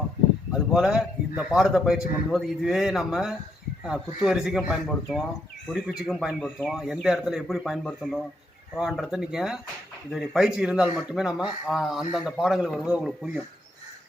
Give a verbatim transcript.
அதுபோல் இந்த பாடத்தை பயிற்சி பண்ணும்போது இதுவே நம்ம குத்து வரிசைக்கும் பயன்படுத்துவோம், பொறிக்குச்சிக்கும் பயன்படுத்துவோம், எந்த இடத்துல எப்படி பயன்படுத்தணும்ன்றதை நீங்கள் இதோடைய பயிற்சி இருந்தால் மட்டுமே நம்ம அந்தந்த பாடங்கள் வரும்போது உங்களுக்கு புரியும்.